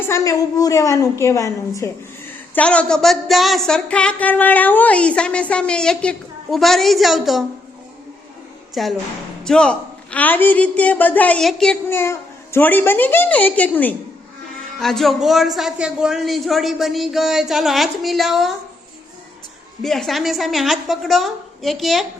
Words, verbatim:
સામે ઊભું રહેવાનું કહેવાનું છે. ચાલો તો બધા સરખા આકારવાળા હોય સામે સામે એક એક ઊભા રહી જાવ. તો ચાલો જો આવી રીતે બધા એક એકને જોડી બની ગઈ ને એક એકની. આ જો ગોળ સાથે ગોળની જોડી બની ગઈ. ચાલો હાથ મિલાવો, બે સામે સામે હાથ પકડો એક એક.